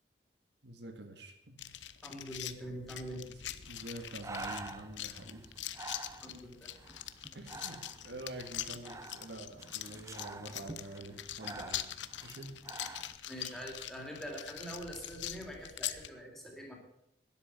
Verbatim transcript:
ازيك يا باشا؟ الحمد لله كريم، انت عامل ايه؟ ازيك يا زعيم؟ عامل ايه يا حبيبي؟ الحمد لله. ايه رايك نكمل كده اللي هي وضع ماشي؟ ماشي، عايز هنبدا خلينا اول الاسئله الدينيه، بعد كده في الاخر نبقى نسال ايه المعنى.